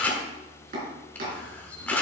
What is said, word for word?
(no speech)